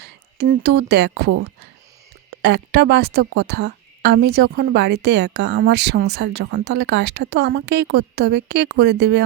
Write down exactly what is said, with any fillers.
কিন্তু দেখো একটা বাস্তব কথা, আমি যখন বাড়িতে একা, আমার সংসার যখন, তাহলে কাজটা তো আমাকেই করতে হবে, কে করে দেবে?